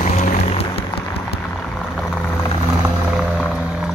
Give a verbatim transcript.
(no speech)